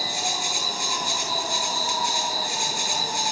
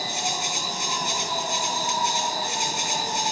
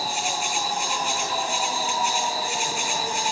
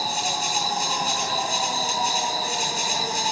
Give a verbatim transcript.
(no speech)